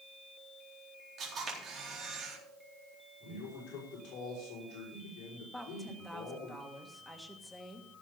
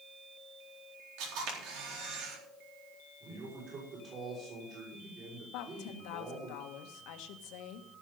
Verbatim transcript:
When you overtook the tall soldier, he began to About plead ten with all thousand the dollars, I should say.